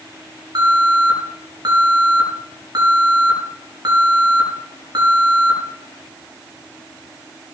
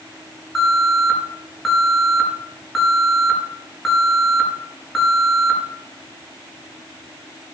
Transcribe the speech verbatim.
(no speech)